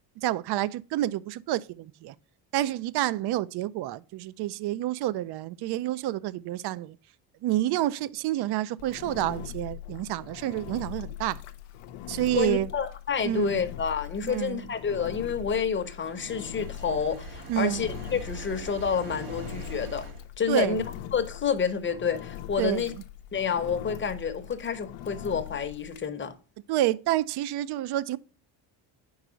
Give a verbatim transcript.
在我看来，这根本就不是个体问题。但是，一旦没有结果，就是这些优秀的人，这些优秀的个体，比如像你，你一定是心情上是会受到一些影响的，甚至影响会很大。所以，你说的太对了，嗯、你说真的太对了，嗯、因为我也有尝试去投，嗯、而且确实是收到了蛮多拒绝的。真的，你说的特别特别对，我的内心那样，我会感觉，我会开始会自我怀疑，是真的。对，但是其实就是说，尽